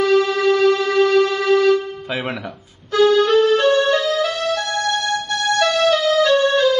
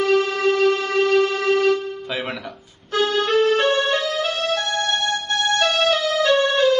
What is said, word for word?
five and a half.